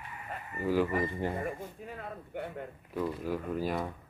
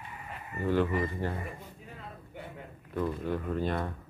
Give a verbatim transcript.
leluhurnya tuh, leluhurnya